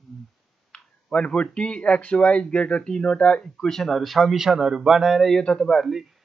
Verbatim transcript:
one forty x y is greater तीनवटा इक्वेसनहरु समिसनहरु बनाएर यो त तपाईहरुले